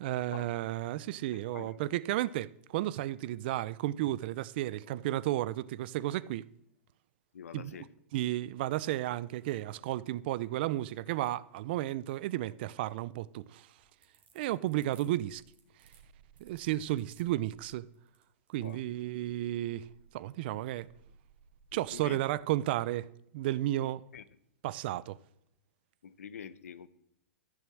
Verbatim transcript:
Eh, sì, sì, oh, perché chiaramente quando sai utilizzare il computer, le tastiere, il campionatore, tutte queste cose qui, Mi va da sé. ti, ti va da sé anche che ascolti un po' di quella musica che va al momento e ti metti a farla un po' tu. E ho pubblicato due dischi, eh, sì, solisti, due mix. Oh, Quindi, insomma, diciamo che ho storie da complimenti. raccontare del mio passato. Complimenti.